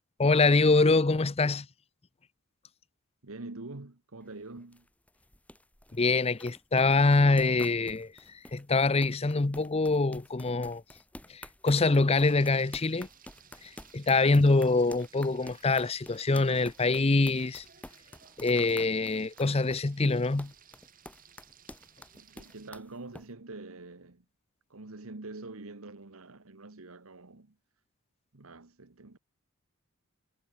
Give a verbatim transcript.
Hola Diego, bro, ¿cómo estás? Bien, ¿y tú? ¿Cómo te ha ido? Bien, aquí estaba, eh, estaba revisando un poco como cosas locales de acá de Chile. Estaba viendo un poco cómo estaba la situación en el país, eh, cosas de ese estilo, ¿no? ¿Qué tal? ¿Cómo se siente, cómo se siente eso viviendo en una, en una ciudad como más, este,